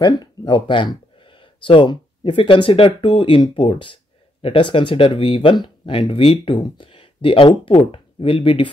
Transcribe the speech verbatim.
an op amp. So if we consider two inputs, let us consider V one and V two, the output will be different